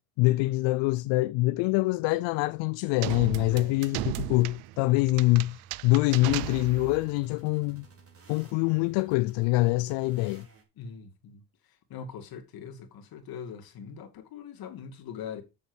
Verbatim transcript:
Depende da velocidade, depende da velocidade da nave que a gente tiver, né? Mas acredito que, tipo, talvez em dois mil, três mil anos a gente já con- concluiu muita coisa, tá ligado? Essa é a ideia. Uhum. Não, com certeza, com certeza. Assim dá para colonizar muitos lugares.